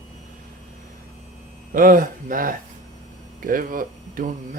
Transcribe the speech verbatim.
Uh, math. Gave up doing math.